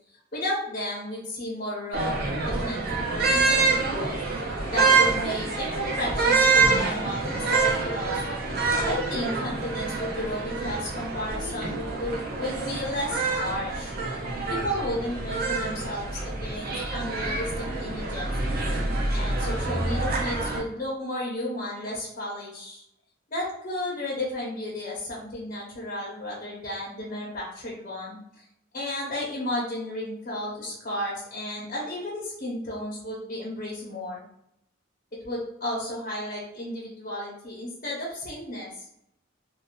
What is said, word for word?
Without them, we'd see more raw and authentic versions of the world that would make imperfections feel normal instead of flawed. I think confidence would grow because comparison would, would be less harsh. People wouldn't measure themselves against unrealistic images, and social media feeds would look more human, less polished. That could redefine beauty as something natural rather than the manufactured one. And I imagine wrinkled scars and uneven skin tones would be embraced more. It would also highlight individuality instead of sameness.